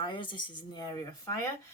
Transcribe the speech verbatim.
Fires. This is in the area of fire.